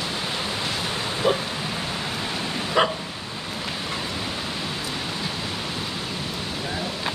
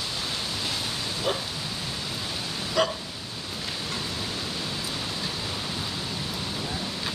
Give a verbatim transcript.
(no speech)